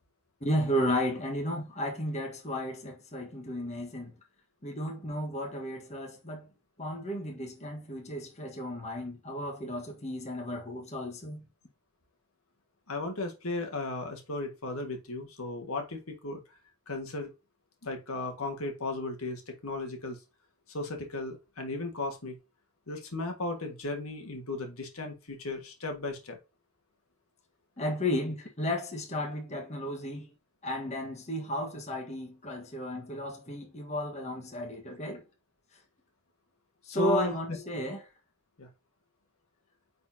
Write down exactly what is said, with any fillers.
Yeah, you're right. And you know, I think that's why it's exciting to imagine. We don't know what awaits us, but pondering the distant future stretch our mind, our philosophies, and our hopes also. I want to explore uh, explore it further with you. So, what if we could consider like uh, concrete possibilities, technological, societal, and even cosmic? Let's map out a journey into the distant future step by step. Agreed. Let's start with technology and then see how society, culture, and philosophy evolve alongside it, okay? So I So, want to say, yeah,